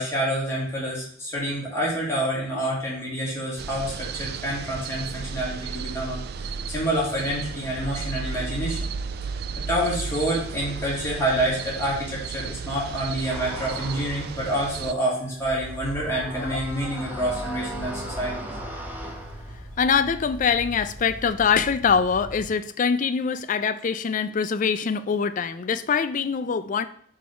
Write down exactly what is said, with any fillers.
Shadows and colors. Studying the Eiffel Tower in art and media shows how structure can transcend functionality to become a symbol of identity and emotion and imagination. The tower's role in culture highlights that architecture is not only a matter of engineering but also of inspiring wonder and conveying meaning across generations and societies. Another compelling aspect of the Eiffel Tower is its continuous adaptation and preservation over time. Despite being over one